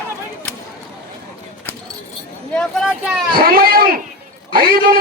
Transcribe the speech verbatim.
సమయం ఐదు